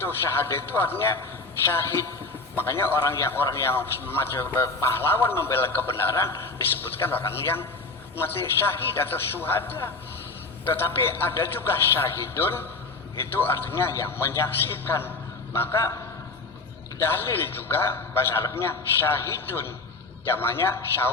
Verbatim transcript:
Itu syahada itu artinya syahid. Makanya orang yang orang yang macam pahlawan membela kebenaran disebutkan orang yang mati syahid atau syuhada. Tetapi ada juga syahidun, itu artinya yang menyaksikan. Maka dalil juga bahasa Arabnya syahidun, jamaknya syahid.